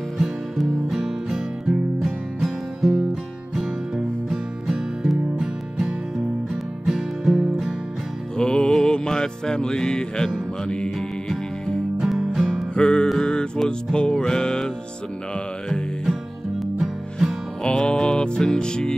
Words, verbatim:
Though my family had money, hers was poor as the night. Often she